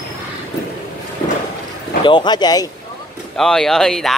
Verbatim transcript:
Chuột hả chị? Trời ơi đã.